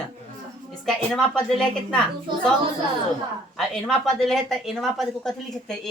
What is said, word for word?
इसका इनवा पद ले कितना सौ। और इनवा पद ले तो इनवा पद को कथी लिखते